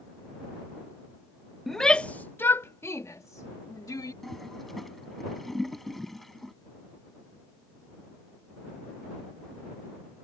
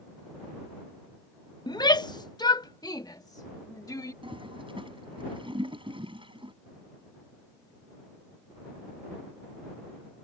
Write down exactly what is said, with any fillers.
Mister Penis, do you...